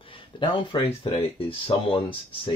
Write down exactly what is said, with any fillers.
The noun phrase today is someone's safe.